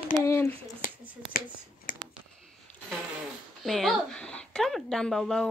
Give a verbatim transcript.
Man. Man. Comment down below.